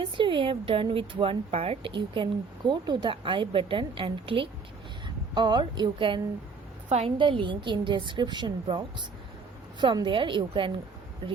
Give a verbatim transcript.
Once you have done with one part, you can go to the I button and click, or you can find the link in description box. From there you can